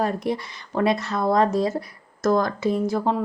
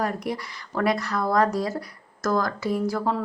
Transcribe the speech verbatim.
আর কি অনেক হাওয়া দের। তো ট্রেন যখন